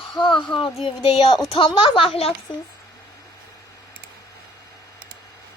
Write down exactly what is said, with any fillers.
Ha ha diyor bir de ya. Utanmaz, ahlaksız.